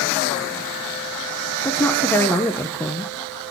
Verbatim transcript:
That's not so very long ago, Cora.